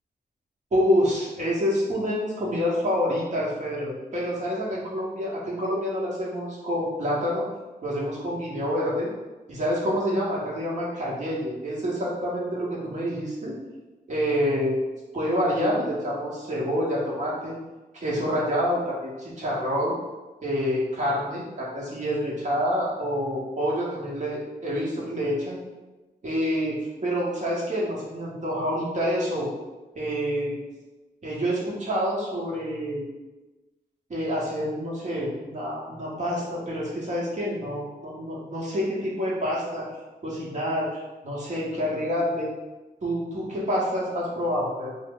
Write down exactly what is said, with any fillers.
Uf, esa es una de mis comidas favoritas, Pedro. Pero, ¿sabes? Acá en Colombia, acá en Colombia no la hacemos con plátano, lo hacemos con guineo verde. ¿Y sabes cómo se llama? Acá se llama cayeye. Es exactamente lo que tú me dijiste. Eh, puede variar, le echamos cebolla, tomate, queso rallado y también chicharrón, eh, carne, carne así desmechada o pollo también le he visto que le echan. Eh, pero, ¿sabes qué? No se me antoja ahorita eso. Eh, eh, yo he escuchado sobre eh, hacer, no sé, una, una pasta, pero es que, ¿sabes qué? No, no, no, no sé qué tipo de pasta cocinar, no sé qué agregarle. ¿Tú, tú qué pastas has probado, Pedro?